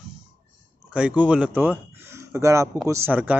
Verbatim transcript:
कई को बोले तो अगर आपको कुछ सरकार